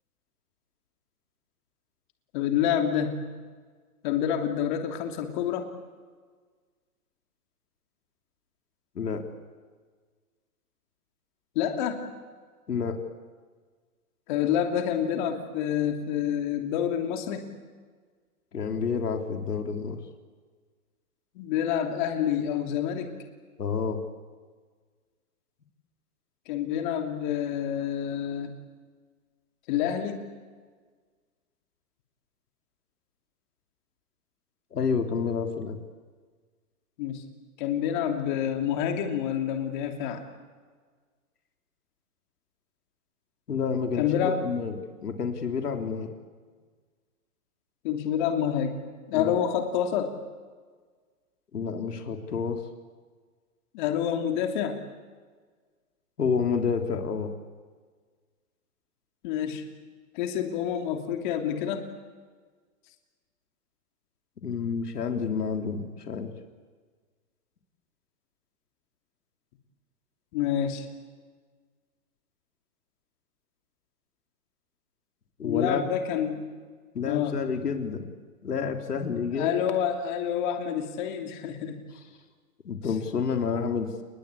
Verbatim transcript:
طب اللاعب ده كان بيلعب في الدوريات الخمسة الكبرى؟ لا. لا؟ لا. طب اللاعب ده كان بيلعب في في الدوري المصري؟ كان بيلعب في الدوري المصري. بيلعب أهلي أو زمالك؟ اه. كان بيلعب آه، في الأهلي؟ ايوه كان بيلعب في الاهلي. مش كان بيلعب مهاجم ولا مدافع؟ لا ما كان كانش بيلعب بيلعب مهاجم، ما كانش بيلعب مهاجم. كانش بيلعب مهاجم. هل لا. هو خط وسط؟ لا مش خط وسط. هل هو مدافع؟ هو مدافع اه. ماشي. كسب أمم أفريقيا قبل كده؟ مم، مش عندي المعلومة، مش عارف. ماشي. هو اللاعب ده لاعب كان لاعب اه سهل جدا، لاعب سهل هل جدا. هو هل هو أحمد السيد؟ انت مصمم على احمد